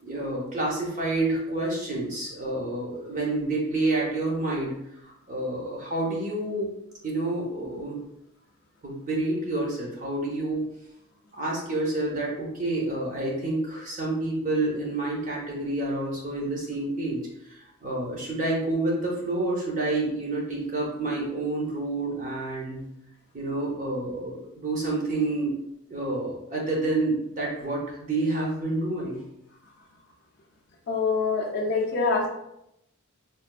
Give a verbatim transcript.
uh, classified questions uh, when they play at your mind. Uh, how do you, you know, uh, berate yourself? How do you ask yourself that, okay, uh, I think some people in my category are also in the same page. Uh, should I go with the flow, or should I, you know, take up my own road and, you know, uh, do something uh, other than that what they have been doing? Uh, like you're